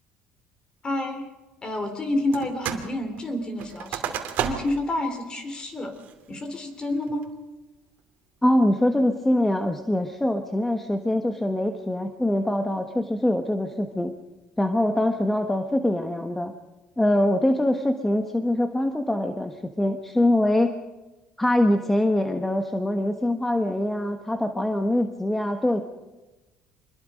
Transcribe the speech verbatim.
嗨，呃，我最近听到一个很令人震惊的消息，然后听说大 S 去世了，你说这是真的吗？哦，你说这个新闻啊，也是哦。前段时间就是媒体啊，新闻报道确实是有这个事情，然后当时闹得沸沸扬扬的。呃，我对这个事情其实是关注到了一段时间，是因为他以前演的什么《流星花园》呀，他的保养秘籍呀，对